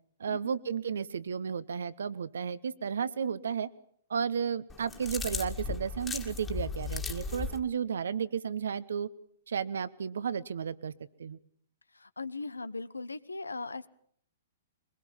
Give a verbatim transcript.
अ, वो किन-किन स्थितियों में होता है, कब होता है, किस तरह से होता है और आपके जो परिवार के सदस्य हैं, उनकी प्रतिक्रिया क्या रहती है? थोड़ा-सा मुझे उदाहरण देके समझाएँ तो शायद मैं आपकी बहुत अच्छी मदद कर सकती हूँ। अ, जी हाँ, बिल्कुल। देखिए अ, ऐस